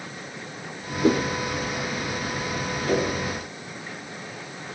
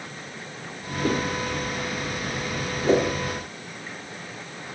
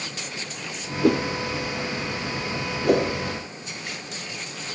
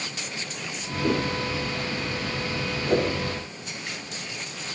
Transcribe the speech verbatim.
(no speech)